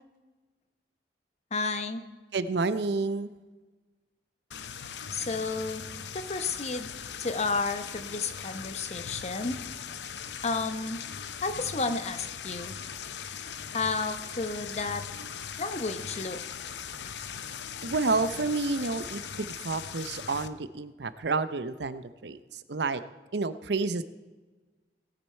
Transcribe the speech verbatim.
Hi. Good morning. So, to proceed to our previous conversation, um, I just want to ask you, how could that language look? Well, for me, you know, it could focus on the impact rather than the traits. Like, you know, praise